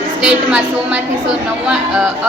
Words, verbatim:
સ્ટેટમાં સો માંથી સો નવ્વા